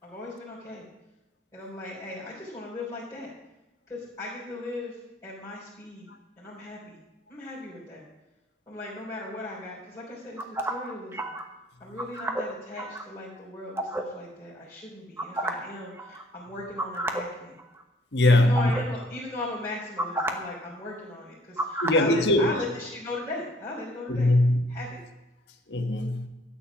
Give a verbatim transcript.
I've always been okay. And I'm like, hey, I just want to live like that. Because I get to live at my speed and I'm happy. I'm happy with that. I'm like, no matter what I got. Because like I said, it's materialism. I'm really not that attached to like the world and stuff like that. I shouldn't be. And if I am, I'm working on unpacking it. Even though Yeah. I am, a, even though I'm a maximalist, I'm like, I'm working on it. Because Yeah, I me let, I too. let this shit go today. I let it go today. hmm Happy. hmm